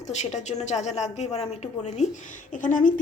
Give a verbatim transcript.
তো সেটার জন্য যা যা লাগবে এবার আমি একটু বলে নিই। এখানে আমি